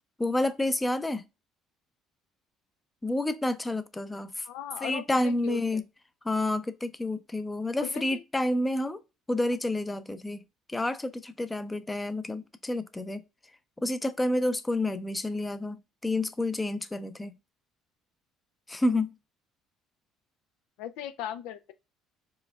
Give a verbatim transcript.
वो वाला प्लेस याद है? वो कितना अच्छा लगता था। हाँ, और फ्री वो कितने टाइम क्यूट थे। में। हाँ, कितने क्यूट थे वो, मतलब छोटे फ्री से। टाइम में हम उधर ही चले जाते थे कि यार छोटे छोटे रैबिट है, मतलब अच्छे लगते थे। उसी चक्कर में तो स्कूल में एडमिशन लिया था, तीन स्कूल चेंज करे थे। वैसे एक काम करते हैं,